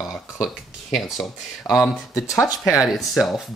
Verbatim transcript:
uh, click cancel. Um, the touchpad itself